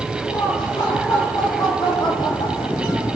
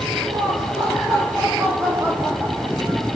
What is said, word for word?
(no speech)